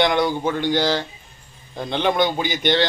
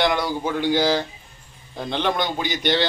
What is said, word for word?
அளவுக்கு போட்டுடுங்க. நல்ல மிளகு பொடியை தேவையான